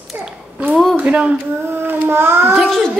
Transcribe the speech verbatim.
Oh. You know. Mom.